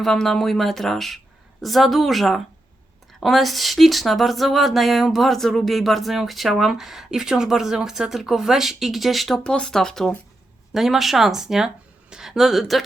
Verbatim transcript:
wam na mój metraż. Za duża. Ona jest śliczna, bardzo ładna, ja ją bardzo lubię i bardzo ją chciałam i wciąż bardzo ją chcę, tylko weź i gdzieś to postaw tu. No nie ma szans, nie? No tak